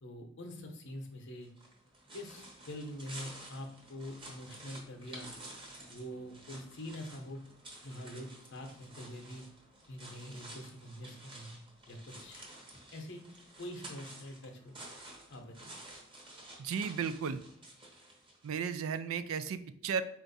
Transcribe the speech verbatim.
तो उन सब सीन्स में से किस फ़िल्म ने आपको इमोशनल कर दिया? वो कोई सीन ऐसा हो जहाँ लोग साथ होते हुए भी कहीं न कहीं एक-दूसरे को मिस कर रहे हैं या कुछ ऐसी कोई इमोशनल टच हो, आप बताइए? जी, बिल्कुल। मेरे ज़हन में एक ऐसी पिक्चर